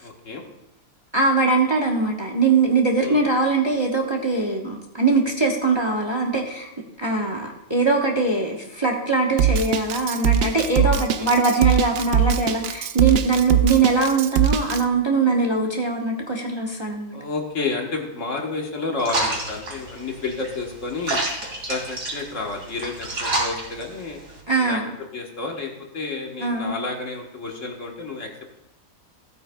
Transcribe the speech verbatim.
Okay. ఆ! వాడంటాడనమాట. నిన్ నీ దగ్గరికి నేను రావాలంటే ఏదో ఒకటి అన్నీ మిక్స్ చేసుకొని రావాలా? అంటే ఆహ్, ఏదో ఒకటి ఫ్లర్ట్ లాంటివి చేయాలా అన్నట్టు. అంటే ఏదో ఒకటి వాడు ఒరిజినల్ కాకుండా అలా చేయాలా? నేను నన్ను నేనెలా ఉంటానో అలా ఉంటే నువ్వు నన్ను లవ్ చేయవు అన్నట్టు క్వెషన్‌లేస్తాడనమాట. ఓకే. అంటే మారు వేషంలో రావాలన్నమాట. అంటే అన్ని ఫిల్టర్స్ ఏసుకొని నాకు నచ్చినట్టు రావాలి. హీరోయిన్ నచ్చినట్టుగా వస్తే గాని ఆ! నువ్వు యాక్సెప్ట్ చేస్తావా? లేకపోతే ఆ! నేను నాలాగానే ఉంటే ఒరిజినల్‌గా ఉంటే నువ్వు యాక్సెప్ట్